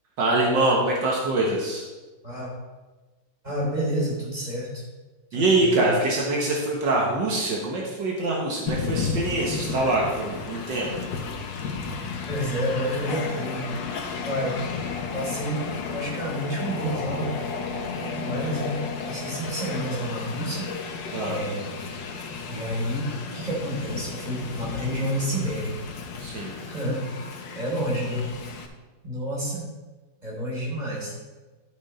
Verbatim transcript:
Fala, irmão, como é que estão as coisas? Ah, beleza, tudo certo. E aí, cara, fiquei sabendo que você foi pra Rússia. Como é que foi ir pra Rússia? Como é que foi essa experiência de estar lá por um tempo? Pois é, agora eu lembrei. Cara, passei praticamente um mês lá, mais, né? Passei cinco semanas lá na Rússia. Ah, E aí, o que que acontece? Eu fui lá na região da Sibéria. sim. Cara, é longe, né? Nossa, é longe demais.